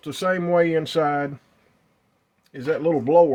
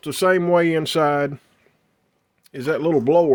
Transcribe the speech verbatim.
the same way inside is that little blower.